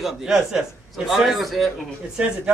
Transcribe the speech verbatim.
Yes, yes. So it says, it says it